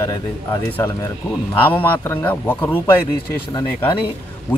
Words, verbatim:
ఆదేశాల మేరకు నామమాత్రంగా ఒక రూపాయి రిజిస్ట్రేషన్ అనే కానీ